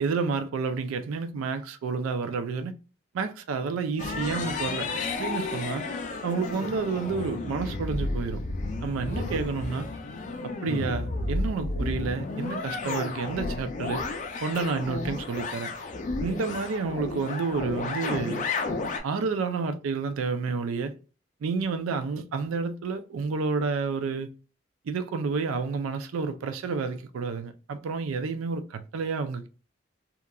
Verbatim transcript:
எதுல மார்க் வரல அப்படின்னு கேட்டோனே, எனக்கு மேத்ஸ் ஒழுங்கா வரல அப்படின்னு சொன்னேன். மேத்ஸா அதெல்லாம் ஈஸி ஏன் உனக்கு வரல? அப்படின்னு சொன்னா, அவங்களுக்கு வந்து அது வந்து ஒரு மனசு உடைஞ்சு போயிரும். நம்ம என்ன கேட்கணும்னா, அப்படியா? என்ன உனக்கு புரியல? என்ன கஷ்டமா இருக்கு? எந்த சாப்டரு? கொண்டா நான் இன்னொரு டைம் சொல்லி தரேன். இந்த மாரி அவங்களுக்கு வந்து ஒரு வந்து ஆறுதலான வார்த்தைகள் தான் தேவையுமே ஒழிய, நீங்க வந்து அங் அந்த இடத்துல உங்களோட ஒரு இத கொண்டு போய் அவங்க மனசுல ஒரு பிரஷர விதைக்கக் கூடாதுங்க. அப்புறம் எதையுமே ஒரு கட்டளையா அவங்க